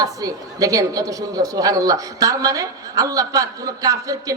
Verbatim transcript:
দেখেন কত সুন্দর সুবহানাল্লাহ। তার মানে আল্লাহ পাক কোন কাফেরকে